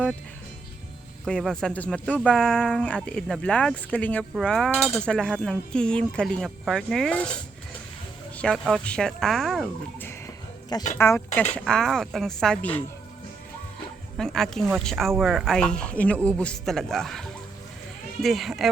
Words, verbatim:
Kuya Bal Santos Matubang, Ate Edna Vlogs, Kalingap Rob, sa lahat ng team Kalingap Partners. Shout out, shout out. Cash out, cash out. Ang sabi, ang aking watch hour ay inuubos talaga. Di,